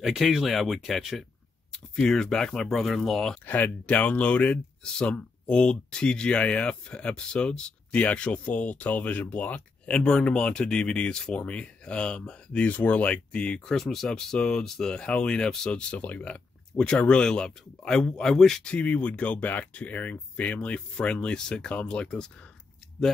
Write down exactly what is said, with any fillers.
occasionally I would catch it. A few years back, my brother-in-law had downloaded some old T G I F episodes, the actual full television block, and burned them onto D V Ds for me. Um, these were like the Christmas episodes, the Halloween episodes, stuff like that, which I really loved. I, I wish T V would go back to airing family-friendly sitcoms like this.